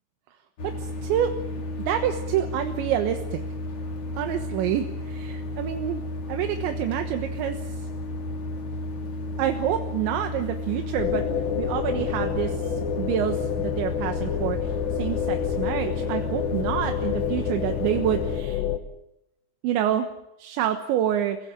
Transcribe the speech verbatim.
What's too, that is too unrealistic, honestly. I mean, I really can't imagine because I hope not in the future, but we already have these bills that they're passing for same sex marriage. I hope not in the future that they would, you know, shout for